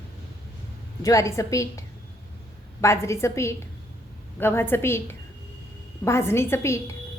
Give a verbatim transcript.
ज्वारीचं पीठ, बाजरीचं पीठ, गव्हाचं पीठ, भाजणीचं पीठ,